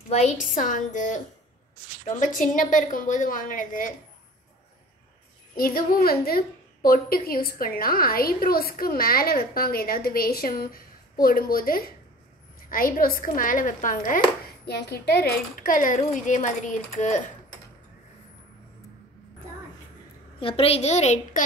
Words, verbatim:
White சாந்து ரொம்ப சின்ன இருக்கும்போது வாங்கினது. இதுவும் வந்து பொட்டுக்கு யூஸ் பண்ணலாம். ஐப்ரோஸ்க்கு மேலே வைப்பாங்க, ஏதாவது வேஷம் போடும்போது ஐப்ரோஸ்க்கு மேலே வைப்பாங்க. என்கிட்ட ரெட் கலரும் இதே மாதிரி இருக்குது. அப்புறம் இது ரெட் கலர்